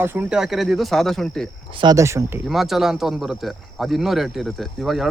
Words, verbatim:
ಶುಂಠಿ ಹಾಕಿರೋದು ಇದು ಸಾದಾ ಶುಂಠಿ ಸಾದಾ ಶುಂಠಿ ಹಿಮಾಚಲ ಅಂತ ಒಂದು ಬರುತ್ತೆ, ಅದು ಇನ್ನೂ ರೇಟ್ ಇರುತ್ತೆ. ಇವಾಗ